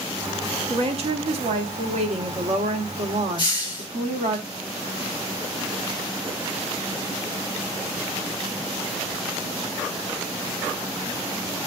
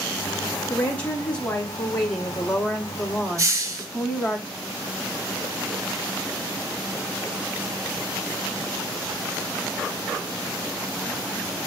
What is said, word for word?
The rancher and his wife were waiting at the lower end of the lawn. The Pony Rod